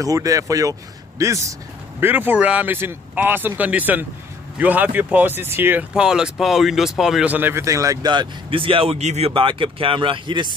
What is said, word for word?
hood there for you. This beautiful Ram is in awesome condition. You have your power assist here, power locks, power windows, power mirrors and everything like that. This guy will give you a backup camera. He just